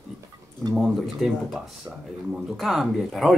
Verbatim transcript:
Il mondo, il tempo passa, il mondo cambia, però